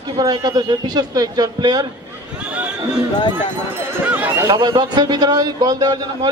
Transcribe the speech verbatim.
ত্রিপুরা একাদশের বিশ্বস্ত একজন প্লেয়ার। সবাই বক্সের ভিতরে গোল দেওয়ার জন্য